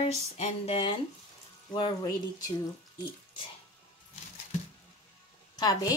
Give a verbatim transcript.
and then we're ready to eat. Cabbage.